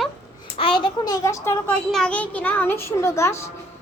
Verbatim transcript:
আর দেখুন এই গাছটা কয়েকদিন আগেই কিনা, অনেক সুন্দর গাছ।